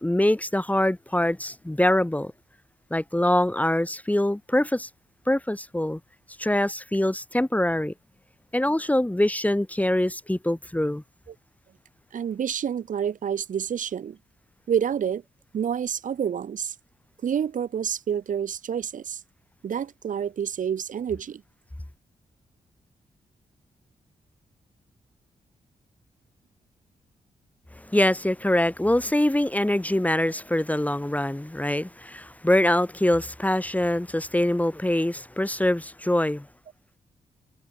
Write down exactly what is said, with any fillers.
makes the hard parts bearable. Like long hours feel purpose, purposeful, stress feels temporary, and also vision carries people through. Ambition clarifies decision. Without it, noise overwhelms. Clear purpose filters choices. That clarity saves energy. Yes, you're correct. Well, saving energy matters for the long run, right? Burnout kills passion, sustainable pace preserves joy.